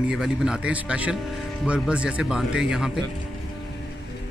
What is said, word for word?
ये वाली बनाते हैं स्पेशल, बर्बस जैसे बांधते हैं यहाँ पे।